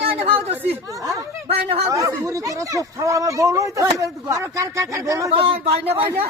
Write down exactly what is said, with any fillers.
বাইনে ভাও দছি বাইনে ভাও দছি পুরি করে সব ছাড়া আমার বউ লই তো বাইনে বাইনে